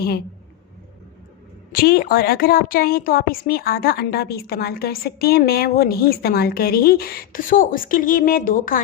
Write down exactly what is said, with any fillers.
हैं जी। और अगर आप चाहें तो आप इसमें आधा अंडा भी इस्तेमाल कर सकते हैं, मैं वो नहीं इस्तेमाल कर रही। तो सो उसके लिए मैं दो खाने